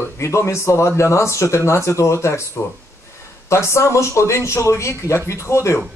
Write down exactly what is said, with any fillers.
Відомі слова для нас з чотирнадцятого тексту. Так само ж один чоловік, як відходив